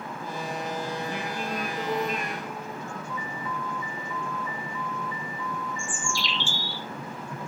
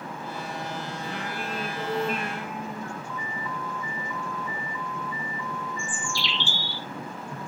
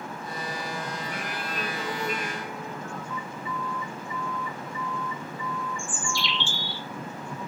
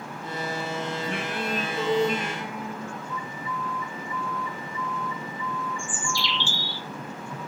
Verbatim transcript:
(no speech)